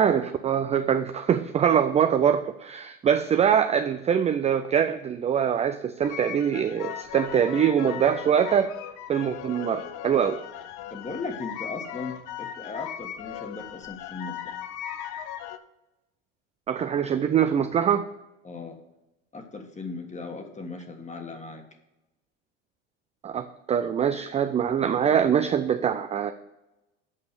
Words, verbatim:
عارف آه، كان فعلا لخبطة برضه. بس بقى الفيلم اللي بجد اللي هو لو عايز تستمتع بيه تستمتع بيه وما تضيعش وقتك، فيلم الممر حلو قوي. طب بقول لك انت اصلا اكتر فيلم شدك اصلا في المصلحه؟ اكتر حاجة شدتني في المصلحة، اه، اكتر فيلم كده او اكتر مشهد معلق معاك. اكتر مشهد معلق معايا المشهد بتاع